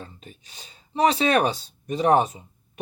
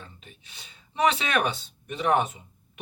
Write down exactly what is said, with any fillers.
Ну, ось Евас відразу.